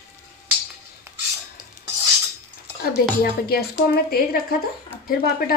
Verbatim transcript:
अब देखिए यहाँ पे गैस को हमने तेज रखा था, अब फिर वहाँ पे